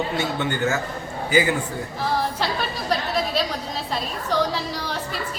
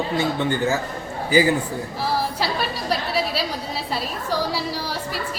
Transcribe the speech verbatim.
Opening ಬಂದಿದ್ದೀರಾ, ಹೇಗೆ ಅನಿಸ್ತಿದೆ? ಚನ್ನಪಟ್ಟಣಕ್ಕೆ ಬರ್ತಿರೋದಿದೆ ಮೊದಲನೇ ಸಾರಿ. ಸೊ ನಾನು ಸ್ಪಿನ್ಸ್ಗೆ